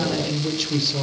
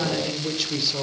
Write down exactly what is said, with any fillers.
in which we saw